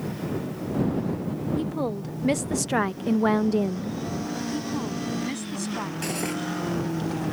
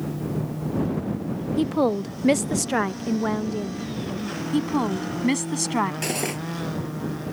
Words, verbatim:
He pulled, missed the strike and wound in. He pulled, missed the strike.